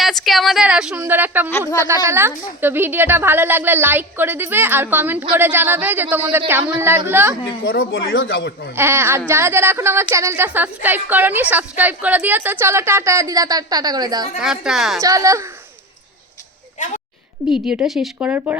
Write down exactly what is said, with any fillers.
আজকে আমাদের আর সুন্দর একটা মুহূর্ত কাটালাম। তো ভিডিওটা ভালো লাগলে লাইক করে দিবে আর কমেন্ট করে জানাবে যে তোমাদের কেমন লাগলো। হ্যাঁ, আর যারা যারা এখন আমার চ্যানেলটা সাবস্ক্রাইব করোনি সাবস্ক্রাইব করে দিও। তো চলো টাটা দিদা, টাটা করে দাও। টাটা, চলো। ভিডিওটা শেষ করার পর